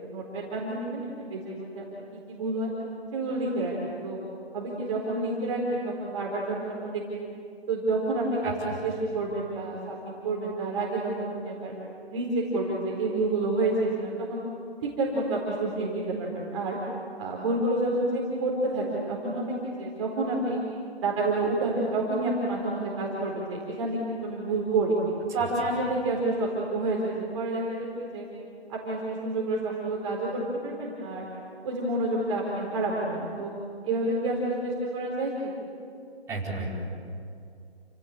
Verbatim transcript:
Notepad ব্যবহার করে বেঁচে যেতে আপনার কি কি ভুল হয় সেগুলো লিখে রাখবেন। তো হবে কি যখন লিখে রাখবেন তখন বারবার যখন দেখবেন তো যখন আপনি কাজটা শেষ করবেন বা সাবমিট করবেন তার আগে যখন আপনি আবার রিচেক করবেন যে এই ভুলগুলো হয়েছে তখন ঠিকঠাক মতো আপনার সঠিক দিতে পারবেন। আর ভুলগুলো যখন চেক করতে থাকবেন তখন হবে কি যে যখন আপনি ডাটাগুলো উঠাবেন তখনই আপনার মাথার মধ্যে কাজ করবে যে এখানে কিন্তু আমি ভুল করি তো আপনি আগে থেকে আসলে সতর্ক হয়ে যাবেন। পরে দেখা যাবে যে আপনি আসলে সুন্দর করে সবগুলো কাজও করতে পারবেন আর ওই যে মনোযোগটা আপনার খারাপ হবে না। তো এভাবে কি আসলে চেষ্টা করা যায়? একদম।